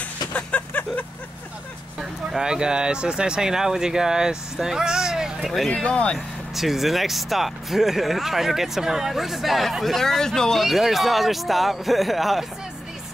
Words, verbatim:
Alright guys, so it's nice hanging out with you guys. Thanks. Alright, where are you going? To the next stop. Trying to get somewhere. Where's the back? There is no other There's no other stop.